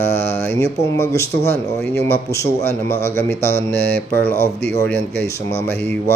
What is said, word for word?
uh, inyo pong magustuhan o inyong mapusuan na makagamitan ng Pearl of the Orient guys, sa mga mahiwa